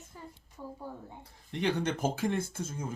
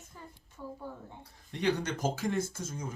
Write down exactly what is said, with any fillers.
사서 보고 올래. 이게 근데 버킷리스트 중에 우리